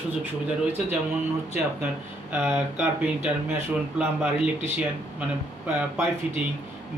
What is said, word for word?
সুযোগ সুবিধা রয়েছে, যেমন হচ্ছে আপনার কার্পেন্টার, মেশন, প্লাম্বার, ইলেকট্রিশিয়ান, মানে পাইপ ফিটিং